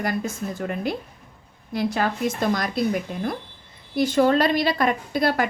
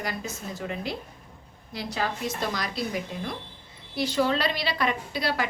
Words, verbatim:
కనిపిస్తుంది చూడండి, నేను చాక్ పీస్తో మార్కింగ్ పెట్టాను. ఈ షోల్డర్ మీద కరెక్ట్గా పట్టి